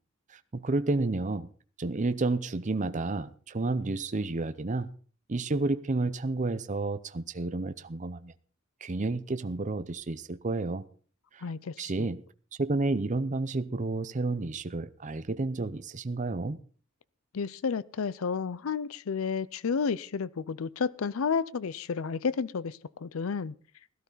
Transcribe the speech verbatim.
뭐 그럴 때는요, 좀 일정 주기마다 종합 뉴스 요약이나 이슈 브리핑을 참고해서 전체 흐름을 점검하면 균형 있게 정보를 얻을 수 있을 거예요. 알겠어. 혹시 최근에 이런 방식으로 새로운 이슈를 알게 된 적이 있으신가요? 뉴스레터에서 한 주의 주요 이슈를 보고 놓쳤던 사회적 이슈를 알게 된 적이 있었거든.